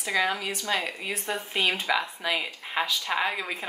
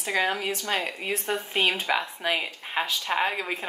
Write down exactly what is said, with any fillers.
Instagram, use my use the themed bath night hashtag, and we can